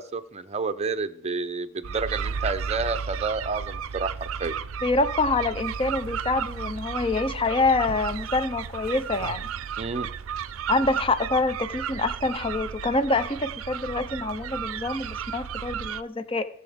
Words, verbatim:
سخن الهواء بارد بالدرجه اللي انت عايزاها، فده اعظم اختراع حرفيا. بيرفه على الانسان وبيساعده ان هو يعيش حياه مسالمه وكويسه يعني. امم عندك حق فعلا، التكييف من احسن الحاجات. وكمان بقى في تكييفات دلوقتي معموله بنظام السمارت برضه اللي هو الذكاء.